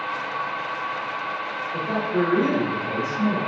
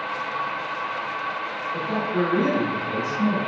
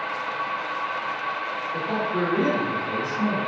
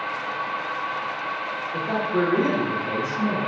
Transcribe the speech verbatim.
The fact we're in is very small.